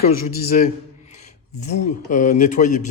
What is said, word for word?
Comme je vous disais, vous euh, nettoyez bien.